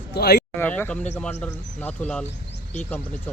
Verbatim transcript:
तो आई company commander Nathulal, ई company.